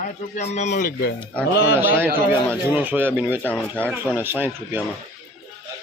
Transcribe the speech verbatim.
સાઠ રૂપિયામાં મળી ગયો. આઠસો ને સાઠ રૂપિયામાં જૂનું સોયાબીન વેચાણું છે. આઠસો ને સાઠ રૂપિયામાં